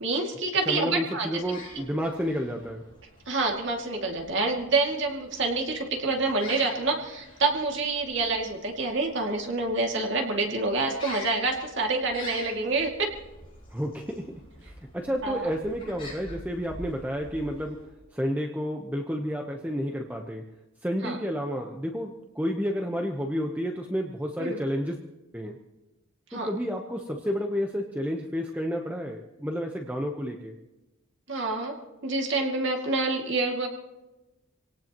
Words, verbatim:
Means कि अच्छा कभी मतलब बट इनसे हाँ, चीज़ों जैसे को दिमाग से निकल जाता है। हाँ, दिमाग से निकल जाता है एंड देन जब संडे की छुट्टी के बाद मैं मंडे जाती हूँ ना, तब मुझे ये रियलाइज़ होता है कि अरे! गाने सुने हुए ऐसा लग रहा है बड़े दिन हो गए, आज तो मज़ा आएगा, आज तो सारे गाने नए लगेंगे। ओके। अच्छा तो हाँ, ऐसे में क्या होता है जैसे अभी आपने बताया कि मतलब संडे को बिल्कुल भी आप ऐसे नहीं कर पाते। संडे हाँ, के अलावा देखो कोई भी अगर हमारी हॉबी होती है तो उसमें बहुत सारे हुँ, चैलेंजेस होते हैं। तो हाँ, कभी आपको सबसे बड़ा कोई ऐसा चैलेंज फेस करना पड़ा है? मतलब ऐसे गानों को लेके? हाँ, जिस टाइम पे मैं अपना ईयरबड